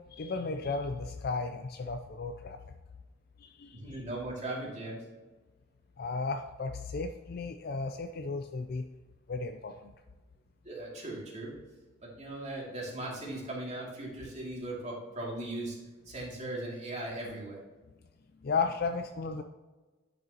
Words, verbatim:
People may travel in the sky instead of road traffic. No more traffic jams. Uh, but safely, uh, safety rules will be very important. Yeah, true, true. But you know that the smart cities coming out, future cities will pro- probably use sensors and A I everywhere. Yeah, traffic rules